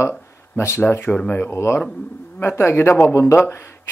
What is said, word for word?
məsləhət görmək olar. Məttəqidə babında